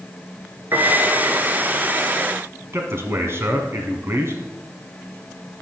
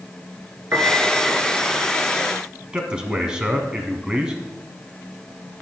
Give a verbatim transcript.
Step this way, sir, if you please.